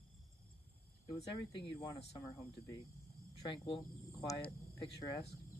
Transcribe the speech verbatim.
It was everything you'd want a summer home to be. Tranquil, quiet, picturesque.